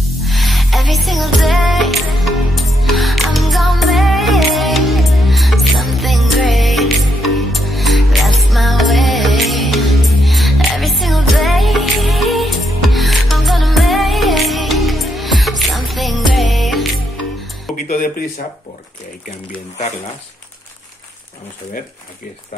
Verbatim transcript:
Every single day I'm gonna make something great. That's my way. Every single day I'm gonna make something great. Un poquito de prisa porque hay que ambientarlas. Vamos a ver, aquí está.